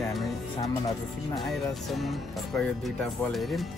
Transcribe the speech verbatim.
हामी सामानहरू किन्न आइरहेछौँ। भर्खर यो दुईटा बल हेऱ्यौँ।